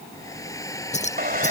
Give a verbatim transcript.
(no speech)